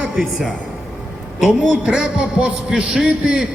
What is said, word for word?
Тому треба поспішити